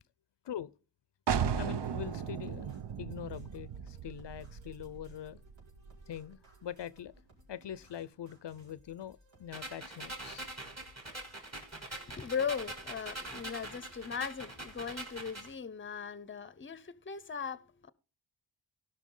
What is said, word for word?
True. I mean, people still ignore update, still lag, still over uh, thing, but at le- at least life would come with you know uh, patch notes. Bro, uh, yeah, just imagine going to the gym and uh, your fitness app